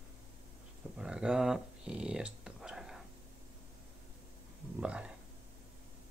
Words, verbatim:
Esto por acá y esto por acá. Vale.